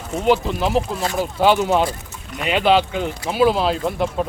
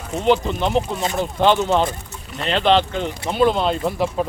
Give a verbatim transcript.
ഖുവ്വത്തും നമുക്കും നമ്മുടെ ഉസ്താദുമാർ നേതാക്കൾ നമ്മളുമായി ബന്ധപ്പെട്ട